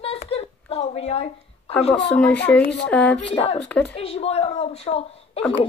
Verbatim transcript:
That's good. The whole video. I got some new shoes, uh, so that was good. I got